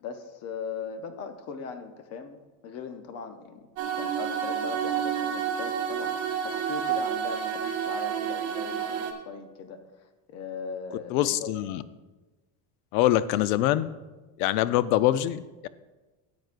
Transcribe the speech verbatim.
بس آه، ببقى ادخل يعني انت فاهم، غير ان طبعا يعني انت مش عارف تتكلم بقى في حاجات تانية مختلفة طبعا. هتحكي لي كده عن ده، شوية شوية كده. كنت آه، ايه بص، برضو. هقول لك انا زمان، يعني قبل ما ابدا ببجي،